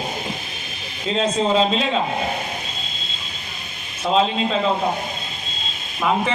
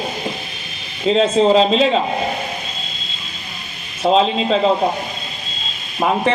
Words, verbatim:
फिर ऐसे हो रहा है, मिलेगा? सवाल ही नहीं पैदा होता। मांगते